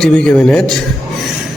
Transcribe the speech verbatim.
TV cabinet